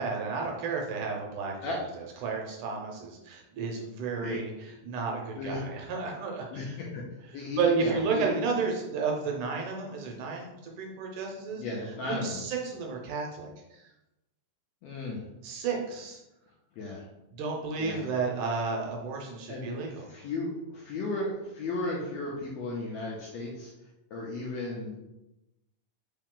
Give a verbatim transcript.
And I don't care if they have a black Uh Jesus. Clarence Thomas is is Eh very not a good eh guy. But if you Yeah, look at it, he you know, there's of the nine of them, is there nine Supreme Court justices? Yeah, there's You nine know, of 'em. six of them are Catholic. Mm. six. Yeah. Don't believe Yeah. that, uh, abortion should And be legal. few fewer fewer and fewer people in the United States are even